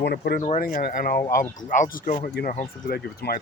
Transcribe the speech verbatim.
want to put it in writing, and I'll I'll I'll just go, you know, home for the day, give it to my